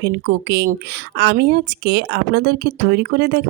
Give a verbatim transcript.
Cooking. আমি আজকে আপনাদেরকে তৈরি করে দেখাবো